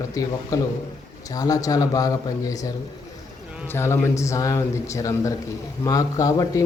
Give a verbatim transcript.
ప్రతి ఒక్కరు చాలా చాలా బాగా పనిచేశారు. చాలా మంచి సహాయం అందించారు అందరికీ మాకు. కాబట్టి